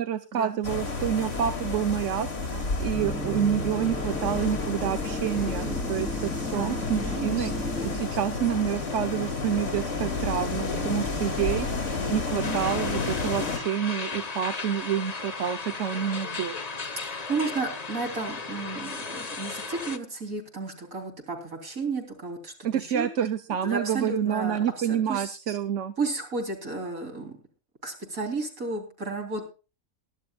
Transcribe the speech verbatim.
Рассказывала, что у неё папа был моряк, и у неё не хватало никогда общения, то есть с отцом, с мужчиной. И сейчас она мне рассказывает, что у неё детская травма, потому что ей не хватало вот этого общения, и папы ей не хватало, хотя он у неё был. Ну, нужно на этом, м, не зацикливаться ей, потому что у кого-то папы вообще нет, у кого-то Ну, что-то так я ещё. то же Да, самое говорю, но она абсолютно, не абсо понимает всё пусть равно. пусть сходит, э, к специалисту, проработ